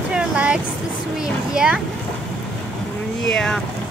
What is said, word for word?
Likes to swim, yeah? Yeah.